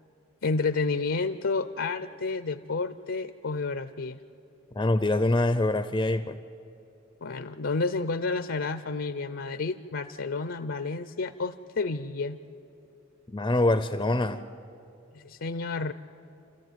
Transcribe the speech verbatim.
Entretenimiento, arte, deporte o geografía. Ah, no, tírate una de geografía ahí, pues. Bueno, ¿dónde se encuentra la Sagrada Familia? ¿Madrid, Barcelona, Valencia o Sevilla? Mano, Barcelona. Sí, señor.